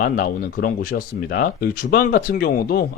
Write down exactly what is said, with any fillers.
나오는 그런 곳이었습니다. 여기 주방 같은 경우도